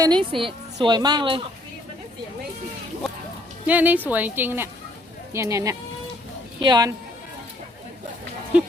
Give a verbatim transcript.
อันนี้สีสวยมากเลยเนี่ยนี่สวยจริงเนี่ยเนี่ยเนี่ยเนี่ยพี่ออน